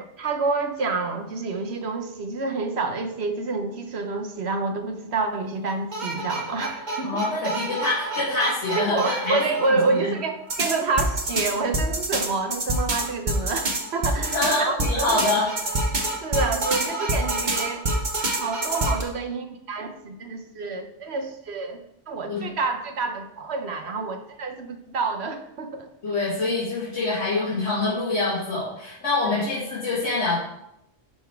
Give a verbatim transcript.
他跟我讲，就是有一些东西，就是很小的一些，就是很基础的东西，然后我都不知道的有些单词，你知道吗？哦，那你跟他跟他学的，我我我就是跟跟着他学，我说这是什么？他说妈妈这个怎么了？挺好的。是的，就是感觉好多好多的英语单词，真的是真的是我最大最大的困难，然后我真的是不知道的。对，所以就是这个还有很长的路要走。那我们这次就先聊。